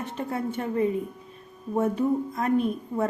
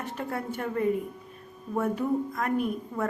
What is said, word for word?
अष्टकांच्या वेळी वधू आणि वर